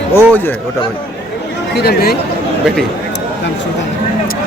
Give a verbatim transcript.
ও যে ওটা ভাই কি দাম ভাই বেটি দাম